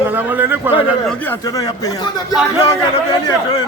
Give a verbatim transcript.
Voilà, voilà, les quoi, la langue, Antonin, il y a payé.